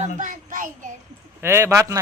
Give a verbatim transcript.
भात नाही.